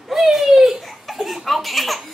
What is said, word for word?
Okay.